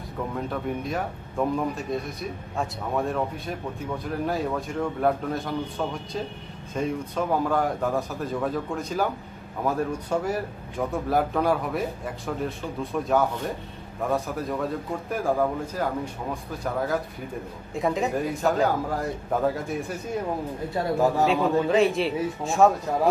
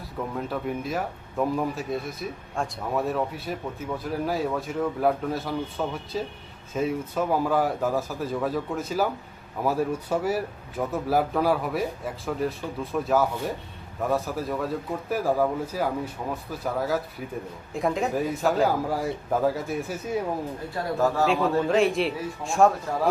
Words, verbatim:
Government of India Dumdum থেকে এসেছি। আচ্ছা, আমাদের অফিসে প্রতি বছরের নয় এবছরেও ব্লাড ডোনেশন উৎসব হচ্ছে। সেই উৎসব আমরা দাদার সাথে যোগাযোগ করেছিলাম। আমাদের উৎসবের যত ব্লাড ডোনার হবে একশো দেড়শো দুশো যা হবে দাদার সাথে যোগাযোগ করতে। দাদা বলেছে আমি সমস্ত চারা গাছ ফ্রিতে দেবো এখান থেকে। সেই হিসাবে আমরা দাদার কাছে এসেছি এবং দাদা দেখুন বন্ধুরা এই যে সব